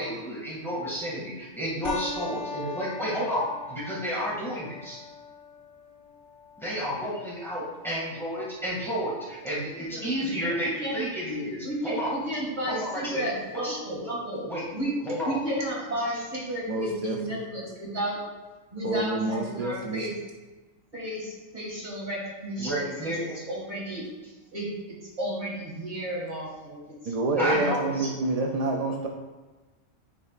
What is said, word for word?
in your vicinity, in your stores. And it's like, wait, hold on, because they are doing this. They are rolling out androids and droids, and it's easier than you think it is. We hold on. We can't buy cigarettes. Wait, we, hold on. We cannot buy cigarettes in Netflix without without our face, face facial recognition. It's already it, it's already here, Martin. It's I know. That's not gonna stop.